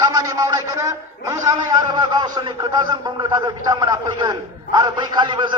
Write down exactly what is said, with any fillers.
खामानि मावनायखौनो मोजाङै आरोबाव गावसोरनि खोथाजों बुंनो थाखाय बिथांमोना फैगोन आरो बै खालिबो